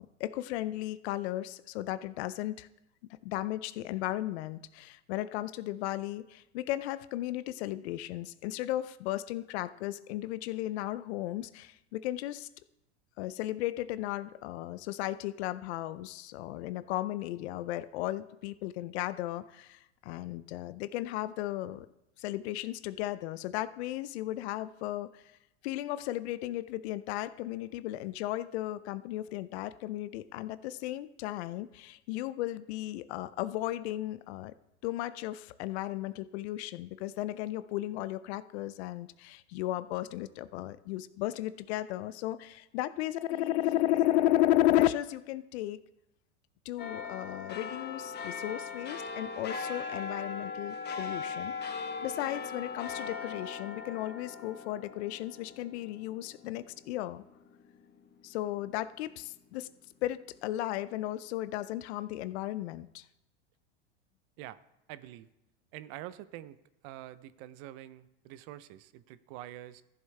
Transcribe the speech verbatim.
eco-friendly colors so that it doesn't damage the environment. When it comes to Diwali, we can have community celebrations. Instead of bursting crackers individually in our homes, we can just uh, celebrate it in our uh, society clubhouse or in a common area where all the people can gather, and uh, they can have the celebrations together. So that ways you would have a feeling of celebrating it with the entire community, will enjoy the company of the entire community, and at the same time you will be uh, avoiding uh, too much of environmental pollution, because then again you're pooling all your crackers and you are bursting it uh, use bursting it together. So that ways measures you can take to uh, reduce resource waste and also environmental pollution. Besides, when it comes to decoration, we can always go for decorations which can be reused the next year. So that keeps the spirit alive and also it doesn't harm the environment. Yeah, I believe. And I also think uh, the conserving resources, it requires